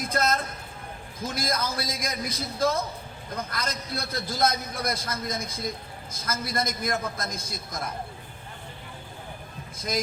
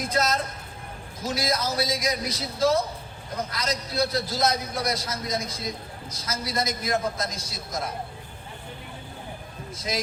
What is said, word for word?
বিচার খুনি আওয়ামী লীগের নিষিদ্ধ এবং আরেকটি হচ্ছে জুলাই বিপ্লবের সাংবিধানিক সাংবিধানিক নিরাপত্তা নিশ্চিত করা। সেই